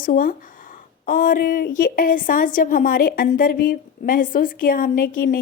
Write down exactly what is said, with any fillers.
हुआ और ये एहसास जब हमारे अंदर भी महसूस किया हमने कि नहीं